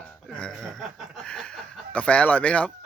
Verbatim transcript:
กาแฟอร่อยไหมครับ